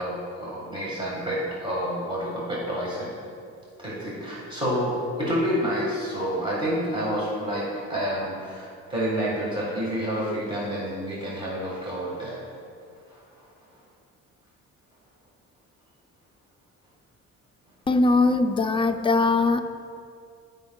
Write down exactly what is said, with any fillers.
uh, needs and pet, uh, what you call pet toys and everything. So it will be nice. So I think I was like I am telling the actors that if we have a free time, then we can have a look over there. I know that uh,